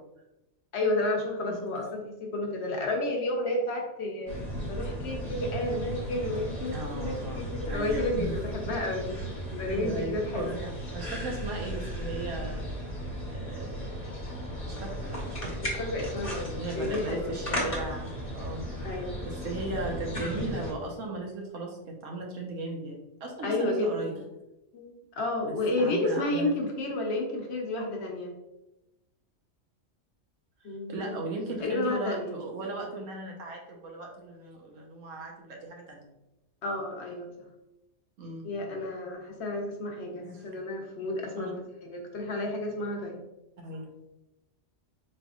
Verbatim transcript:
ايوه تمام عشان خلاص هو اصلا تحسيه كله كده. لا رامي اليوم اللي هي بتاعت شروحتي انا مشكله اه الروايه دي بحبها قوي، بلاقيها جدا حلوه. مش فاكره اسمها ايه بس هي مش فاكره اسمها. هي بنات في الشارع بس هي كانت جميله، واصلا ما نزلت خلاص كانت عامله ترند جامد يعني، اصلا لسه ايوه نازله جدا. قريب. اه بس وايه دي عامله اسمها عامله يمكن خير ولا يمكن خير دي واحده تانية؟ لا يمكن ويمكن خير تقريبا دي واحده ولا وقت تانية مش ولا وقت فاكراها. ان انا نتعاتب ولا وقت ان هم عاتب، لا دي حاجه تانية. اه ايوه صح. امم يا انا حاسه انا عايزه اسمع حاجه، حاسه ان انا في مود اسمع دلوقتي حاجه. اقترح عليا حاجه اسمعها طيب.